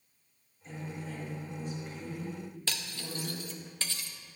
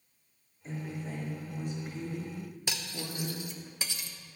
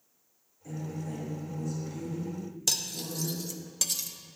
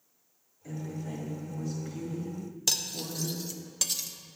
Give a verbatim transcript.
Everything is beautiful.